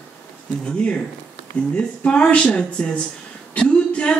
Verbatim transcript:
And here, in this parsha, it says, two tenths